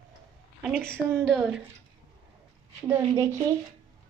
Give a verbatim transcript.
অনেক সুন্দর দেখি